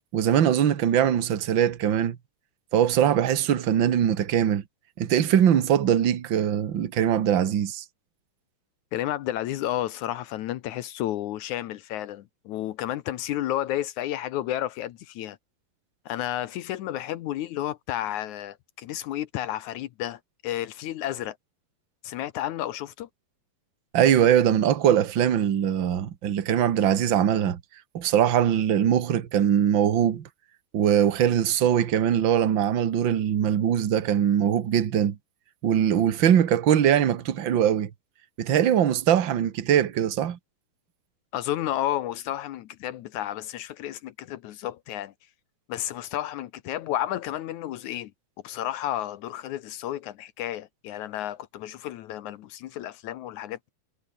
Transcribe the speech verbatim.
وزمان اظن كان بيعمل مسلسلات كمان. فهو بصراحة بحسه الفنان المتكامل. انت ايه الفيلم المفضل ليك آه، لكريم عبد العزيز؟ كريم عبد العزيز اه الصراحة فنان تحسه شامل فعلا، وكمان تمثيله اللي هو دايس في أي حاجة وبيعرف يأدي فيها. أنا في فيلم بحبه ليه اللي هو بتاع، كان اسمه إيه، بتاع العفاريت ده، آه، الفيل الأزرق. سمعت عنه أو شفته؟ ايوه ايوه، ده من اقوى الافلام ال- اللي كريم عبد العزيز عملها. وبصراحة المخرج كان موهوب. و- وخالد الصاوي كمان اللي هو لما عمل دور الملبوس ده كان موهوب جدا. وال- والفيلم ككل يعني مكتوب حلو قوي. بيتهيألي هو مستوحى من كتاب كده، صح؟ أظن اه مستوحى من كتاب بتاع، بس مش فاكر اسم الكتاب بالظبط يعني. بس مستوحى من كتاب وعمل كمان منه جزئين، وبصراحة دور خالد الصاوي كان حكاية يعني. أنا كنت بشوف الملبوسين في الأفلام والحاجات